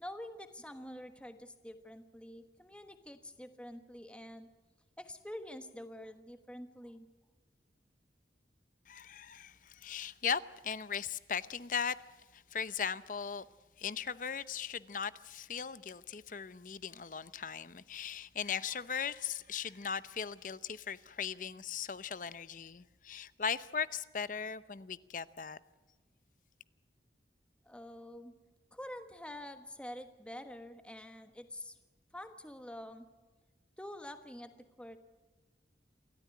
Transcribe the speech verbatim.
Knowing that someone recharges differently, communicates differently, and experiences the world differently. Yep, and respecting that. For example, introverts should not feel guilty for needing alone time, and extroverts should not feel guilty for craving social energy. Life works better when we get that. Oh, couldn't have said it better, and it's fun too long, too laughing at the quirk.